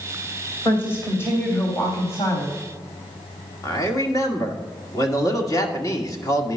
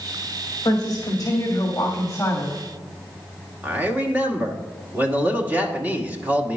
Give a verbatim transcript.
Princess continued her walk in silence. I remember when the little Japanese called me